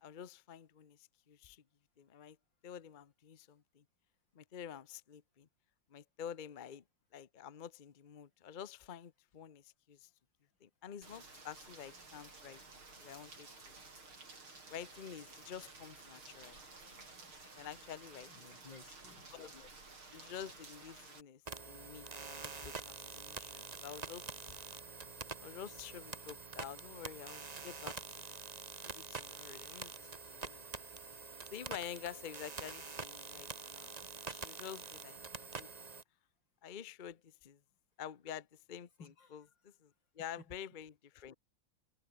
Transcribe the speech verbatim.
I'll just find one excuse to give them. I might tell them I'm doing something. I might tell them I'm sleeping. I might tell them I like I'm not in the mood. I'll just find one excuse to give them. And it's not as if I can't write if I wanted to. Writing is it just comes naturally. I can actually write Yeah, it. that's true. But it's just the laziness in me and the procrastination. So I'll just I'll just shove it up down. Don't worry, I'll get back to you. Maybe tomorrow. Then when it gets to tomorrow. So if my younger self is actually seeing me right now, she'll just be like, "Wait, are you sure this is? Are we are the same thing? Because this is we are very very different."